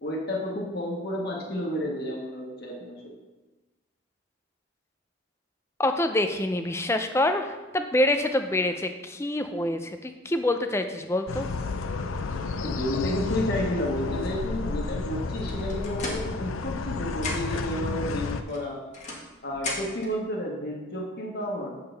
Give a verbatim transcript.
ওয়েটটা তো খুব কম করে পাঁচ কিলো বেড়েছে যেমন হচ্ছে এক মাসে। অত দেখিনি, বিশ্বাস কর। তা বেড়েছে তো বেড়েছে, কি হয়েছে তুই কি বলতে চাইছিস বলতো? বলতে কিছুই চাইছি না, বলতে চাইছি যেটা করছি সেগুলো ঠিক করছি যে প্রতিদিন এইভাবে জিম করা। আর সত্যি বলতে ভেজ জব কিন্তু আমার